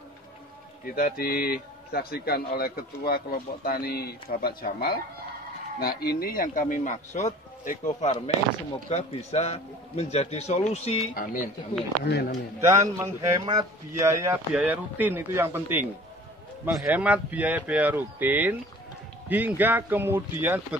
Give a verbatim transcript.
Kita disaksikan oleh Ketua Kelompok Tani Bapak Jamal. Nah, ini yang kami maksud, eco farming semoga bisa menjadi solusi. Amin, amin, amin, amin. Dan menghemat biaya-biaya rutin, itu yang penting. Menghemat biaya-biaya rutin hingga kemudian betul